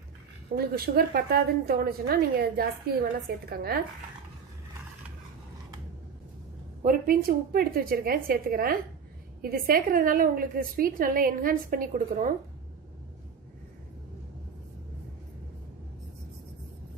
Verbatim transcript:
உங்களுக்கு சுகர் பத்தாதுன்னு தோணுச்சுன்னா நீங்க ஜாஸ்தி வேணா சேர்த்துக்கங்க. ஒரு பிஞ்ச் உப்பு எடுத்து வச்சிருக்கேன், சேர்த்துக்கிறேன். இது சேர்க்கறதுனால உங்களுக்கு ஸ்வீட் நல்லா என்ஹான்ஸ் பண்ணி கொடுக்குறோம்.